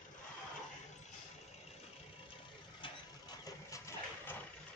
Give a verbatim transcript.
(no speech)